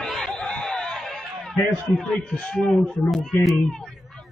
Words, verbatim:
Pass complete to Sloan for no gain.